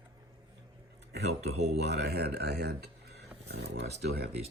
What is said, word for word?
helped a whole lot. I had, I had, uh, well, I still have these